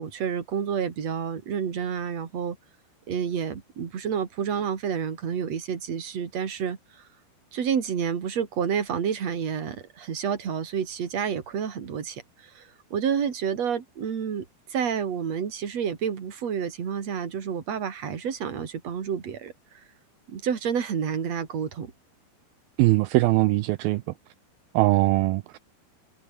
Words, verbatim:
我确实工作也比较认真啊，然后也也不是那么铺张浪费的人，可能有一些积蓄。但是最近几年不是国内房地产也很萧条，所以其实家里也亏了很多钱。我就会觉得，嗯，在我们其实也并不富裕的情况下，就是我爸爸还是想要去帮助别人，就真的很难跟他沟通。嗯，我非常能理解这个。嗯，